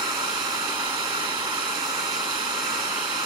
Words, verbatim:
(no speech)